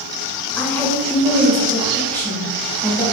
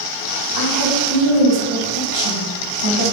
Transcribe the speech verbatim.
I had feelings of affection and